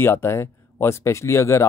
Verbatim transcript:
आता है, और स्पेशली अगर